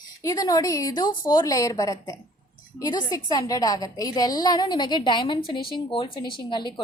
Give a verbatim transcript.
ಇದು ನೋಡಿ, ಇದು ಫೋರ್ ಲೇಯರ್ ಬರುತ್ತೆ, ಇದು ಸಿಕ್ಸ್ ಹಂಡ್ರೆಡ್ ಆಗುತ್ತೆ. ಇದೆಲ್ಲಾನು ನಿಮಗೆ ಡೈಮಂಡ್ ಫಿನಿಶಿಂಗ್, ಗೋಲ್ಡ್ ಫಿನಿಶಿಂಗ್ ಅಲ್ಲಿ